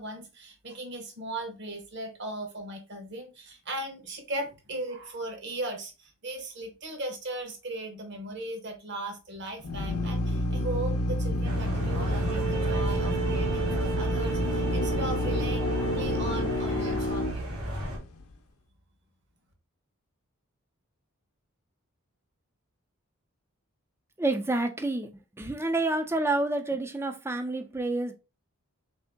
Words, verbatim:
once making a small bracelet uh, for my cousin, and she kept it for years. These little gestures create the memories that last a lifetime, and I hope the children continue learning the joy of creating for others instead of relying only on online shopping. Exactly. And I also love the tradition of family prayers